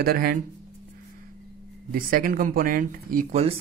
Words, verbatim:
other hand, the second component equals